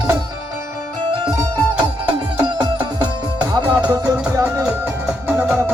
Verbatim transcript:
આપ આઠસો રૂપિયા આપી